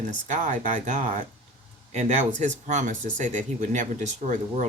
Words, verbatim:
in the sky by God, and that was his promise to say that he would never destroy the world.